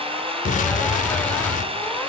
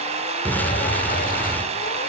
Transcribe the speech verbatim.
(no speech)